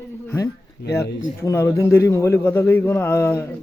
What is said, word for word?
হ্যাঁ, এক পনেরো দিন ধরে মোবাইলে কথা কই কোনো